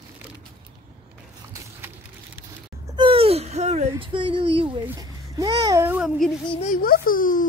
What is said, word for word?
Oh, alright, finally awake. Now I'm gonna eat my waffle.